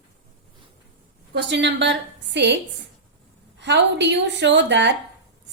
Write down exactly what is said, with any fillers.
Question number six. How do you show that